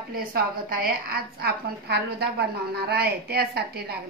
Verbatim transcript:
आपले स्वागत आहे। आज आपण फालुदा बनवणार आहे। त्यासाठी लागणार